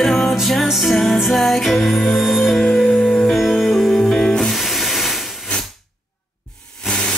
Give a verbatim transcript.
It all just sounds like ooh.